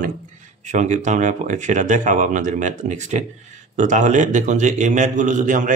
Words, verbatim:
সংক্ষিপ্ত আমরা সেটা দেখাবো আপনাদের ম্যাথ নেক্সটে। তো তাহলে দেখুন যে এই ম্যাথগুলো যদি আমরা